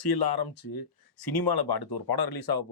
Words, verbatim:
first எல்லாம் ஆரம்பிச்சு சினிமாவில் இப்போ அடுத்து ஒரு படம் ரிலீஸ் ஆக